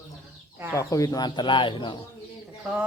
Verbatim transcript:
ก็โควิดมันอันตรายพี่น้อง